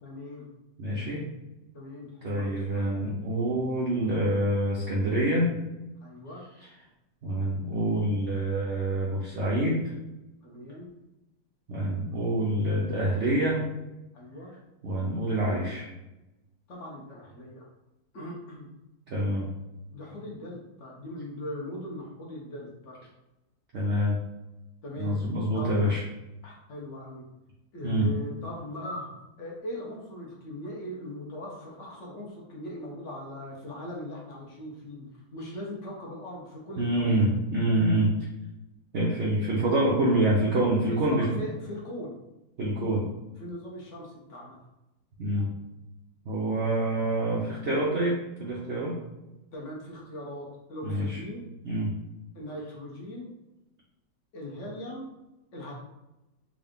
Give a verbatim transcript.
أمين. ماشي. أمين. طيب هنقول آه، اسكندرية. أيوة. وهنقول آه، بورسعيد. أمين. وهنقول الدقهلية. أيوة. وهنقول العريش. طبعا الدقهلية. تمام. دي حوض الدلتا، دي مش د- مدن حوض الدلتا. تمام. تمام. مظ- مظبوط يا طب باشا. حلو قوي. مم. إيه طب ما ايه إيه العنصر الكيميائي المتوفر، اكثر عنصر كيميائي موجود على في العالم اللي احنا عايشين فيه؟ مش لازم كوكب الارض، في كل مم. الكواكب. مم. مم. في في في الفضاء كله، يعني في الكون في في الكون الفضاء، بج- في, في الكون، في الكون. في النظام الشمسي بتاعنا. مم. هو في اختيارات؟ طيب في الاختيارات. تمام، في اختيارات: ماشي. الاكسجين، مم. النيتروجين، الهيليوم، الهيدروجين.